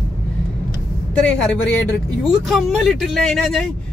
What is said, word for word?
ഇത്രയും ഹറിബറിയായിട്ട് യു കമ്മലിട്ടില്ല അതിനാ ഞാൻ